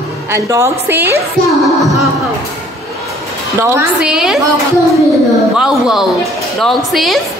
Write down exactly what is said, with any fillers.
And dog says? Dog says? Wow wow. Dog says?